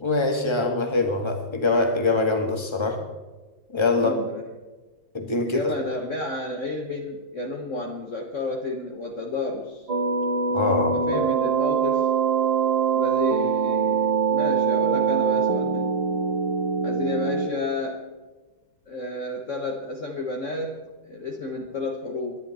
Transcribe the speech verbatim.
ماشي يا عم، حلو. لا، إجابة إجابة جامدة الصراحة. يلا اديني كده. جمع عن علم ينم عن مذاكرة وتدارس اه. وفهم للموقف الذي. ماشي، أقول لك أنا بقى سؤال مني. عايزين يا باشا ثلاث أسامي بنات، الاسم من ثلاث حروف.